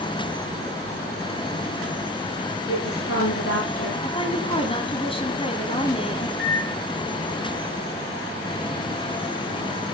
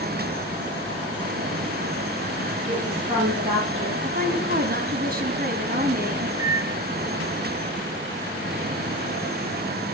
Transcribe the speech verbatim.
From the doctor. I find it hard not to wish and pray that I may.